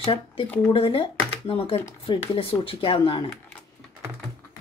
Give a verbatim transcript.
ശക്തി കൂടുതൽ നമുക്ക് ഫ്രിഡ്ജിൽ സൂക്ഷിക്കാവുന്നതാണ്.